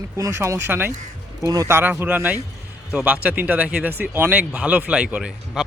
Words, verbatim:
কোনো সমস্যা নাই, কোনো তাড়াহুড়া নাই। তো বাচ্চা তিনটা দেখিয়ে দিচ্ছি, অনেক ভালো ফ্লাই করে।